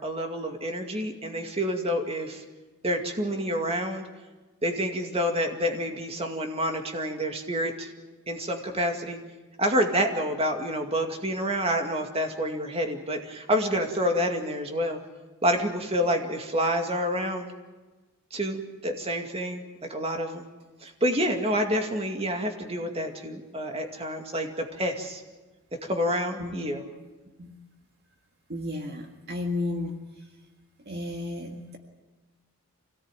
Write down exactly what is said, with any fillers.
a level of energy, and they feel as though if there are too many around, they think as though that that may be someone monitoring their spirit in some capacity. I've heard that though about, you know, bugs being around. I don't know if that's where you were headed, but I was just gonna throw that in there as well. A lot of people feel like if flies are around too, that same thing, like a lot of them. But yeah, no, I definitely, yeah, I have to deal with that too uh, at times, like the pests that come around. Yeah, Yeah, I mean, uh,